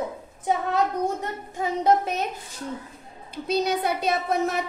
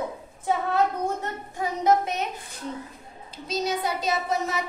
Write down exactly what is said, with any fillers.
चहा दूध थंड पे पिण्यासाठी आपण